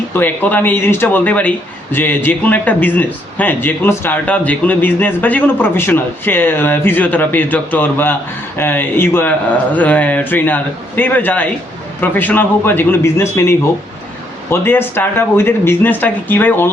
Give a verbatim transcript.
তো এক কথা আমি এই জিনিসটা বলতে পারি যে যে কোনো একটা বিজনেস, হ্যাঁ যে কোনো স্টার্ট আপ, যে কোনো বিজনেস বা যে কোনো প্রফেশনাল, সে ফিজিওথেরাপিস্ট, ডক্টর বা ইয়োগা ট্রেনার, এইভাবে যারাই প্রফেশনাল হোক বা যে কোনো বিজনেসম্যানই হোক, ওদের স্টার্ট আপ ওদের বিজনেসটাকে কীভাবে